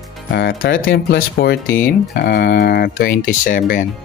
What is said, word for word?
Uh, thirteen plus fourteen, uh, twenty-seven.